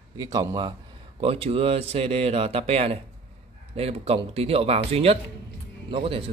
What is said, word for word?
Cái cổng uh, có chữ xê đê rờ tê pê này. Đây là một cổng tín hiệu vào duy nhất, nó có thể sử